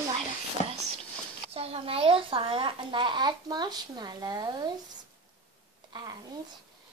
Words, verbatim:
Tomato first. So tomato fire, and I add marshmallows and